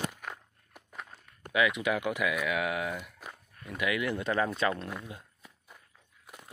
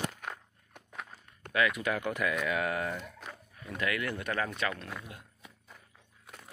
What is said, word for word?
Đây chúng ta có thể uh, nhìn thấy là người ta đang trồng